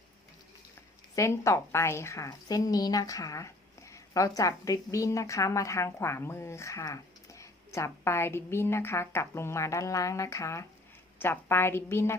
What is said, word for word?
เส้นต่อไปค่ะเส้นนี้นะคะเราจับริบบิ้นนะคะมาทางขวามือค่ะจับปลายริบบิ้นนะคะกลับลงมาด้านล่างนะคะจับปลายริบบิ้นน